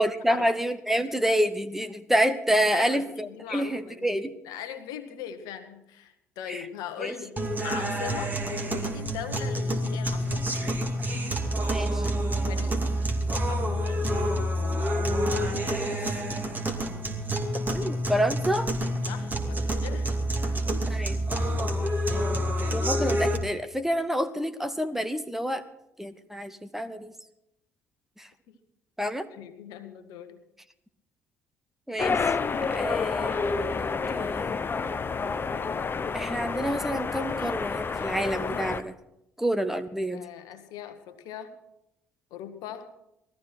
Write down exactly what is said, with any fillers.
هو دي بصراحة دي من أيام ابتدائي، دي دي, دي بتاعت آه، ألف طبعا. ابتدائي. لا، ألف ب ابتدائي فعلا. طيب ماشي. هقولك العاصمة. الدولة اللي فيها العاصمة. ماشي. باريس. فرنسا. صح، مفيش غيرها. ماشي. بفكر أتأكد، الفكرة إن أنا قلت لك أصلا باريس اللي هو يعني كان عايش شايفاها باريس، فاهمة؟ طيب يلا دورك. ماشي. آه... احنا عندنا مثلا كم قارة هنا في العالم بتاعنا ده، الكرة الأرضية دي؟ آه، آسيا، أفريقيا، أوروبا،